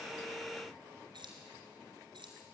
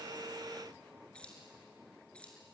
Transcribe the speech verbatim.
(no speech)